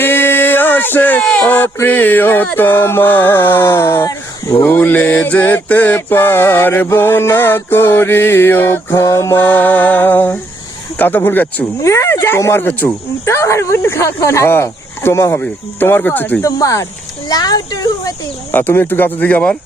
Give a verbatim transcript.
আসে অপ্রিয়তমা, ভুলে যেতে পারবো না, করিও ক্ষমা। তা তো ভুল গাচ্ছু, তোমার করছু, তোমার বন্ধু কখন? হ্যাঁ তোমার হবে, তোমার করছু তুই, তোমার। তুমি একটু গাতে দিকে আবার।